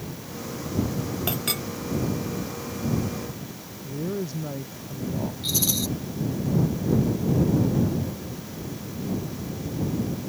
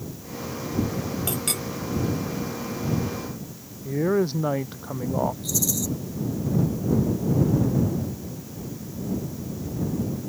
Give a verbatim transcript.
Here is night coming off.